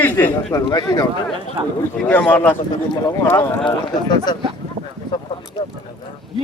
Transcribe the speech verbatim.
मारला